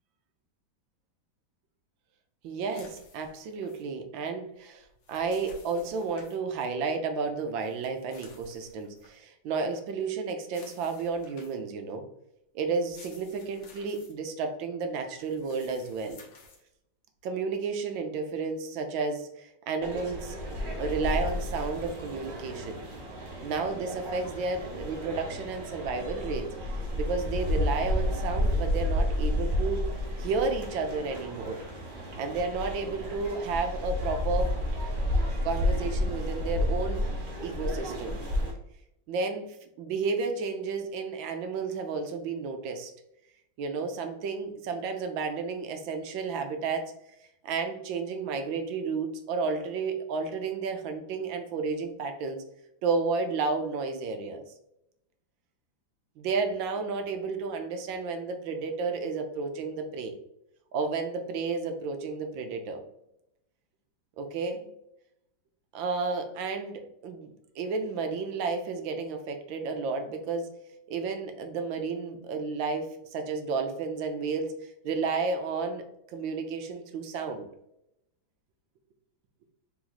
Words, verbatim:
Yes, absolutely. And I also want to highlight about the wildlife and ecosystems. Noise pollution extends far beyond humans, you know. It is significantly disrupting the natural world as well. Communication interference, such as animals rely on sound of communication. Now, this affects their reproduction and survival rates because they rely on sound, but they're not able to hear each other anymore. And they're not able to have a proper conversation within their own ecosystem. Then f- behavior changes in animals have also been noticed. You know, something sometimes abandoning essential habitats and changing migratory routes or altering, altering their hunting and foraging patterns to avoid loud noise areas. They are now not able to understand when the predator is approaching the prey or when the prey is approaching the predator. Okay, uh, and even marine life is getting affected a lot because even the marine uh, life such as dolphins and whales rely on communication through sound.